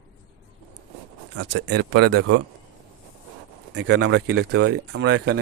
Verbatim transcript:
আচ্ছা, এরপরে দেখো এখানে আমরা কি লিখতে পারি, আমরা এখানে